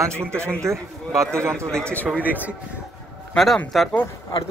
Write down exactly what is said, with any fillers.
গান শুনতে শুনতে বাদ্যযন্ত্র দেখছি, ছবি দেখছি। ম্যাডাম তারপর আর